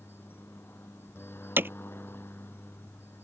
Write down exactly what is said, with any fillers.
(no speech)